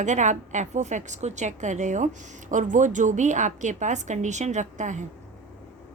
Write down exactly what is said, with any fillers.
अगर आप F of x को चेक कर रहे हो और वो जो भी आपके पास कंडीशन रखता है